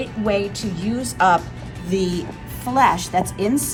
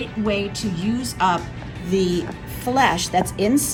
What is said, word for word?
way to use up the flesh that's inside